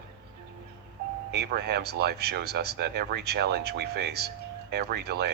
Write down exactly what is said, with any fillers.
Abraham's life shows us that every challenge we face, every delay,